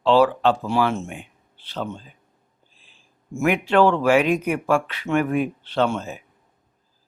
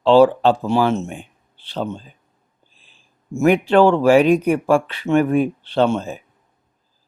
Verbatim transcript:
और अपमान में सम है। मित्र और वैरी के पक्ष में भी सम है।